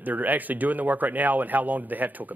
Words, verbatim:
they're actually doing the work right now, and how long do they have till